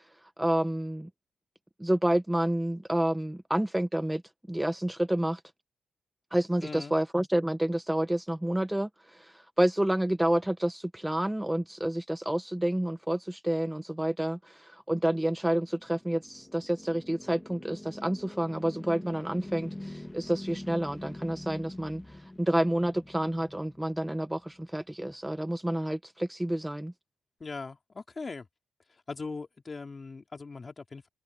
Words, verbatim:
Ähm, sobald man, ähm, anfängt damit, die ersten Schritte macht, als man sich das Mhm. vorher vorstellt. Man denkt, das dauert jetzt noch Monate, weil es so lange gedauert hat, das zu planen und, äh, sich das auszudenken und vorzustellen und so weiter und dann die Entscheidung zu treffen, jetzt dass jetzt der richtige Zeitpunkt ist, das anzufangen. Aber sobald man dann anfängt, ist das viel schneller und dann kann das sein, dass man 'n drei-Monate-Plan hat und man dann in 'ner Woche schon fertig ist. Aber da muss man dann halt flexibel sein. Ja, okay. Also, dem also, man hat auf jeden F